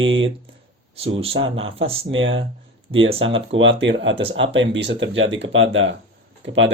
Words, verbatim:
susah nafasnya, dia sangat khawatir atas apa yang bisa terjadi kepada kepada